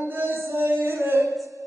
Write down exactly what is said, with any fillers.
seyret